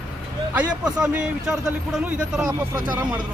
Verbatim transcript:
ಅಯ್ಯಪ್ಪ ಸ್ವಾಮಿ ವಿಚಾರದಲ್ಲಿ ಕೂಡ ಇದೇ ತರ ಅಪಪ್ರಚಾರ ಮಾಡಿದ್ರು.